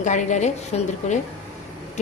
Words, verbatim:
গাড়িটারে সুন্দর করে